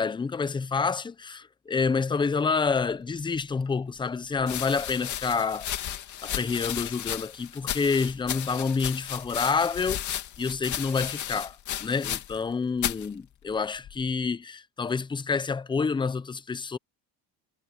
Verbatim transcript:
nunca vai ser fácil, é, mas talvez ela desista um pouco, sabe? Assim, ah, não vale a pena ficar aperreando ou julgando aqui, porque já não tá um ambiente favorável e eu sei que não vai ficar, né? Então, eu acho que talvez buscar esse apoio nas outras pessoas